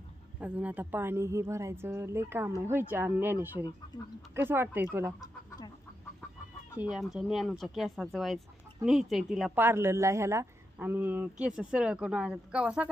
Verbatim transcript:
अजून आता पाणीही भरायचं लय काम आहे. होयची आम ज्ञानेश्वरी, कसं वाटतंय तुला? ही आमच्या ज्ञानूच्या केसाचं व्हायचं न्यायचंय तिला पार्लरला ह्याला, आणि केस सरळ करून कवा सकाळ